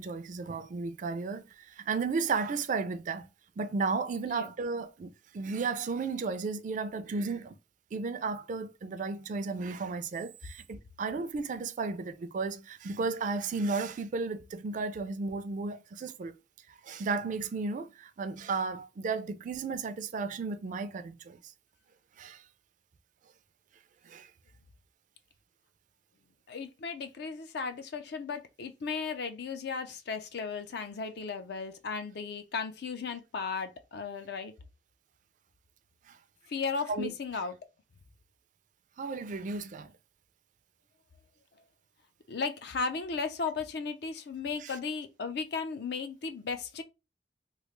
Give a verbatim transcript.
choices about maybe career, and then we're satisfied with that. But now, even Yeah. after we have so many choices, even after choosing, even after the right choice I made for myself, it, I don't feel satisfied with it because because I have seen a lot of people with different career choices more more successful. That makes me, you know, um, uh, that decreases my satisfaction with my current choice. It may decrease the satisfaction, but it may reduce your stress levels, anxiety levels, and the confusion part, uh, right? Fear of How will, missing out. how will it reduce that? Like having less opportunities make the uh, we can make the best